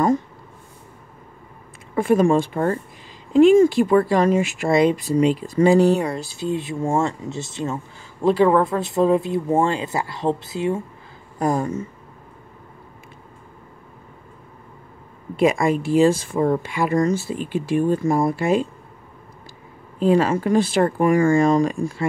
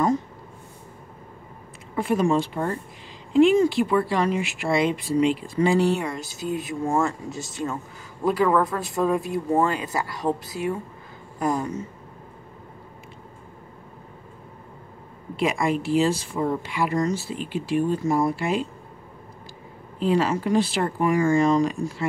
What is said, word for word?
or for the most part. And you can keep working on your stripes and make as many or as few as you want, and just, you know, look at a reference photo if you want, if that helps you um, get ideas for patterns that you could do with malachite. And I'm going to start going around and kind